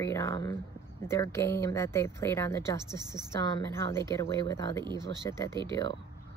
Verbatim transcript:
freedom, their game that they've played on the justice system and how they get away with all the evil shit that they do.